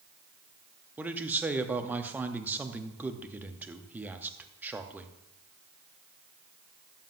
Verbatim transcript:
"What did you say about my finding something good to get into?" he asked, sharply.